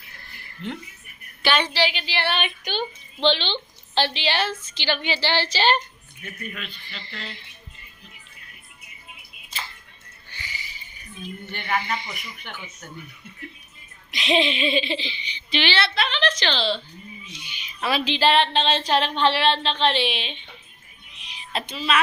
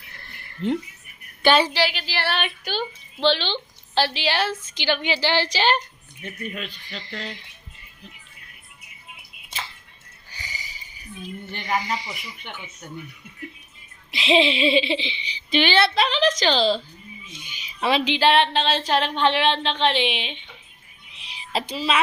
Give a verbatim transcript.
কাজদেরকে দিয়ে দাও একটু, বলুক অডিয়েন্স কিরম খেতে হয়েছে। হেভি হয়েছে সত্য, নিজের রান্না প্রশংসা করতে নেই। তুমি রান্না করেছো? আমার দিদা রান্না করেছে, অনেক ভালো রান্না করে। আর তুমি মা